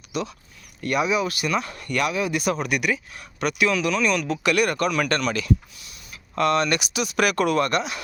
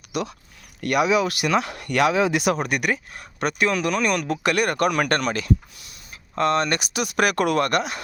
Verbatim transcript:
ಯಾವ್ಯಾವ ಔಷಧಿನ ಯಾವ್ಯಾವ ದಿವಸ ಹೊಡೆದಿದ್ರಿ ಪ್ರತಿಯೊಂದೂ ನೀವು ಒಂದು ಬುಕ್ಕಲ್ಲಿ ರೆಕಾರ್ಡ್ ಮೇಂಟೈನ್ ಮಾಡಿ. ನೆಕ್ಸ್ಟ್ ಸ್ಪ್ರೇ ಕೊಡುವಾಗ